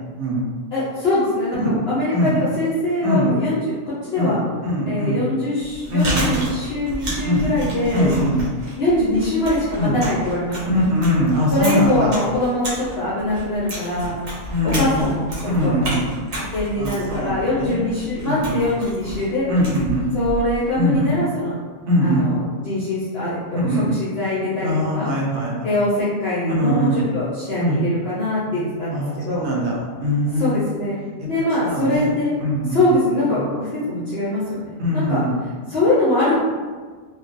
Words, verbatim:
うん。え、そうですね、なんかアメリカでは先生はもうよんじゅうこっちでは、ええ、よんじゅっしゅよんじゅういっしゅう、にしゅうぐらいで、うんうん。よんじゅうにしゅうまでしか待たないって言われましたね。うんうん、あ、それ以降はそうなんだ。もう子供がちょっと危なくなるから、うん。お母さんもちょっとうんうん。危険になるから、よんじゅうにしゅう待ってよんじゅうにしゅうで、うんうんうん。それが無理ならその、うんうん。あの、妊娠すあ、えっと、うんうん。促進剤入れたりとああ、か、はいはいはい。帝王切開うんうん。もちょっと視野うん。に入れるかなって言ってたんですああ、けど、そうなんだ。うーん。そうですね。やっで、まあ、ぱ違うね。それでうんうん。そうですね、なんか季節も違いますよね。うんなんか、うん。そういうのもある